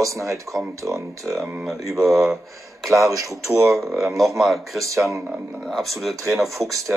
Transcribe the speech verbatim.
Geschlossenheit kommt und ähm, über klare Struktur. Ähm, nochmal, Christian, ein absoluter Trainer Fuchs, der